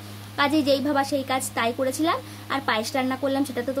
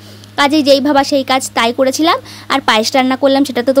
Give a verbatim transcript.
কাজেই যেই ভাবা সেই কাজ তাই করেছিলাম। আর পায়েস রান্না করলাম সেটা তো